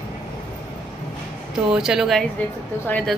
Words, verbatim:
तो चलो गाइस देख सकते हो साढ़े दस